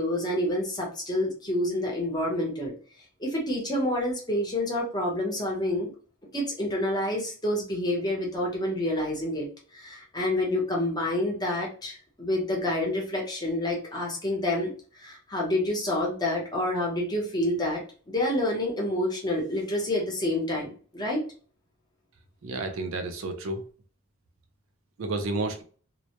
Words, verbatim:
and even subtle cues in the environmental. If a teacher models patience or problem solving, kids internalize those behavior without even realizing it. And when you combine that with the guided reflection, like asking them, how did you solve that or how did you feel that, they are learning emotional literacy at the same time, right? Yeah, I think that is so true because emotion